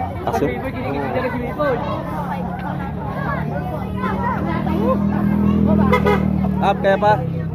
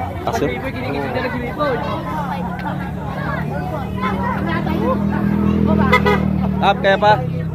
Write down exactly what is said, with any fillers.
Tasyo. Up kaya pa?